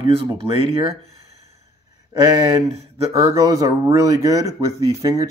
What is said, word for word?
usable blade here. And the ergos are really good with the fingertip.